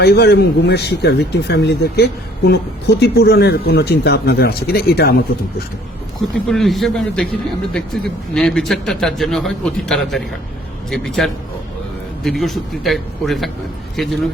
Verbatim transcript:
Driver এবং গুমের শিকার ভিকটিম ফ্যামিলিদেরকে কোনো ক্ষতিপূরণের কোনো চিন্তা আপনাদের আছে কিনা, এটা আমার প্রথম প্রশ্ন। ক্ষতিপূরণ হিসেবে আমরা দেখিনি, আমরা দেখছি যে ন্যায় বিচারটা তার জন্য হয় অতি তাড়াতাড়ি হয়, যে বিচার দীর্ঘসূত্রিতা করে থাকবে সেই জন্য